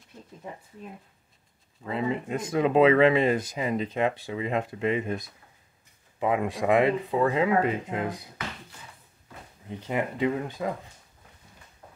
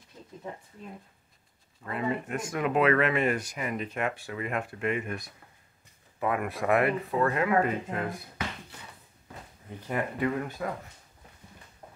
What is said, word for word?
I think that's weird. Remy, this little boy Remy is handicapped, so we have to bathe his bottom okay, side for him because he can't do it himself.